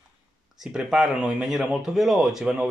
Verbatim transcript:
Si preparano in maniera molto veloce, vanno